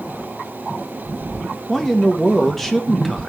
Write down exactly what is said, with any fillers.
Why in the world shouldn't I?